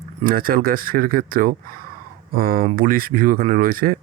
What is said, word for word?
Natural গ্যাসের ক্ষেত্রেও bullish view এখানে রয়েছে।